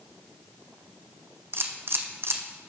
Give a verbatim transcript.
(no speech)